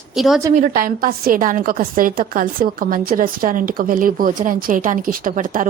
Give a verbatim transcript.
ఈరోజు మీరు టైంపాస్ చేయడానికి ఒక స్త్రీతో కలిసి ఒక మంచి రెస్టారెంట్కి వెళ్ళి భోజనం చేయడానికి ఇష్టపడతారు.